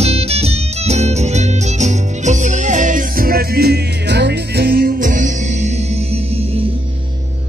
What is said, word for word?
(no speech)